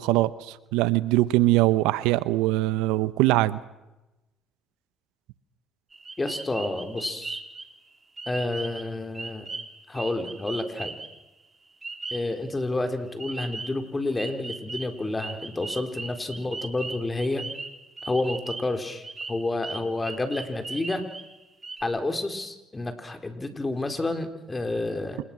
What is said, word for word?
خلاص لا نديله كيمياء واحياء و... وكل حاجه. يا اسطى بص، أه هقول لك هقول لك حاجه. أه انت دلوقتي بتقول هنديله كل العلم اللي في الدنيا كلها، انت وصلت لنفس النقطه برضو اللي هي هو ما ابتكرش، هو هو جاب لك نتيجه على اسس انك اديت له مثلا أه